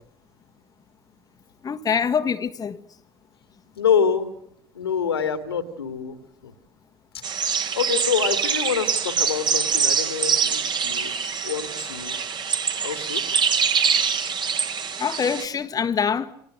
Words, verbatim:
Okay, I hope you've eaten. No, no, I have not though. Okay, so I quickly want us to talk about something. I don't know if you want to also. Okay, shoot, I'm down.